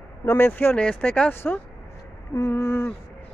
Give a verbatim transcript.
no mencione este caso, mmm,